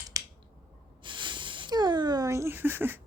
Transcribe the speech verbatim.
Ay.